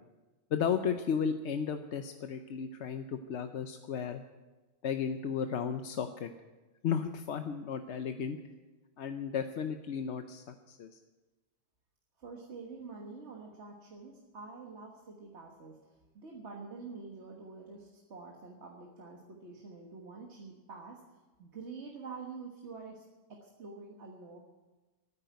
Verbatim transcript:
Without it, you will end up desperately trying to plug a square peg into a round socket. Not fun, not elegant, and definitely not success. For saving money on attractions, I love city passes. They bundle major tourist spots and public transportation into one cheap pass. Great value if you are ex- exploring alone.